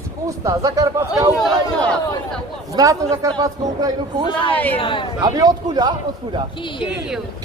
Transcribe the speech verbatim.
Pusta, Zakarpacká Ukrajina. Znáte Zakarpatskou Ukrajinu? Kus? A vy odkuda? Odkuda? Kyjev.